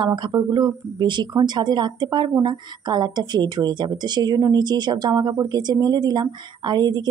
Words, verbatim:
জামা কাপড়গুলো বেশিক্ষণ ছাদে রাখতে পারবো না, কালারটা ফেড হয়ে যাবে। তো সেই জন্য নিচেই সব জামা কাপড় কেচে মেলে দিলাম। আর এদিকে